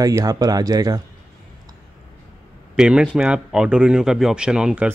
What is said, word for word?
यहाँ पर आ जाएगा। पेमेंट्स में आप ऑटो रिन्यू का भी ऑप्शन ऑन कर